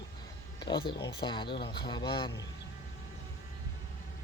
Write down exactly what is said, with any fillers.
เก้าสิบองศาดูหลังคาบ้าน